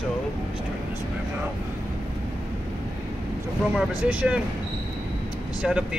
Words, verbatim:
So just turn this back out. So from our position, set up the